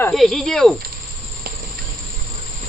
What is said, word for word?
Ježí děju.